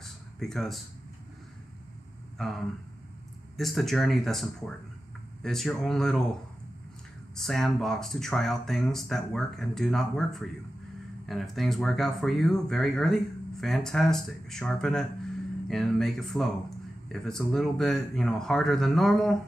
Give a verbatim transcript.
because um, it's the journey that's important. It's your own little sandbox to try out things that work and do not work for you. And if things work out for you very early, fantastic. Sharpen it and make it flow. If it's a little bit, you know, harder than normal,